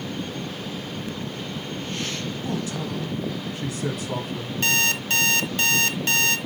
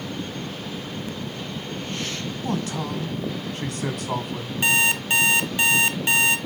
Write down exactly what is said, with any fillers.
"Oh, Tom," she said softly.